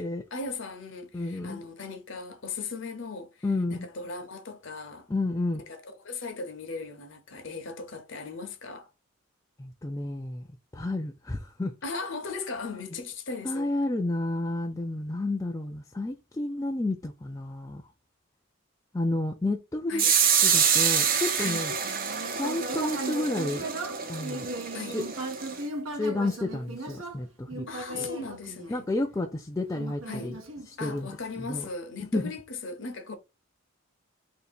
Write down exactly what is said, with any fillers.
あやさん、うん、あの何かおすすめのなんかうん、ドラマとか、うんうん。なんかトップサイトで見れるようななんか映画とかってありますか？えっとね、いっぱいある。あ、本当ですか？あ、めっちゃ聞きたいいっです。ぱいあるな。でもなんだろうな。最近何見たかな。あの、ネットフはい。リックスだと、ちょっとね、さんかげつぐらい、あの、はい。中、中断してたんですよ。ネットフリックああ、ス。そうなんですね。なんかよく私出たり入っはい。たりしてあ、るんでわかりますけど、す。ネットフリックス、なんかこう、